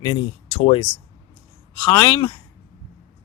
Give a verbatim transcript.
many toys. Heim